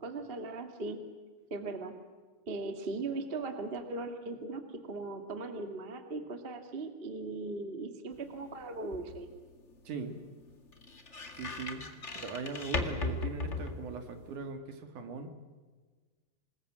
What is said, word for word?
cosas saladas, sí, sí es verdad. Eh, sí, yo he visto bastante a los argentinos que como toman el mate y cosas así y, y siempre como con algo dulce. Sí, sí, sí. Allá me gusta que tienen esta como la factura con queso jamón.